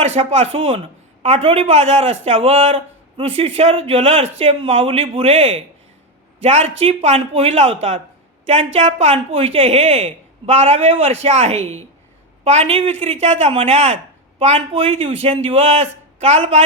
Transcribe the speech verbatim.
वर्षापासून आठवडी बाजार रस्त्यावर ऋषीश्वर ज्वेलर्सचे माऊली बुरे जारची पानपोही लावतात. त्यांच्या पानपोहीचे हे बारावे वर्ष आहे. पाणी विक्रीच्या जमान्यात पानपोही दिवसेंदिवस कालबाह्य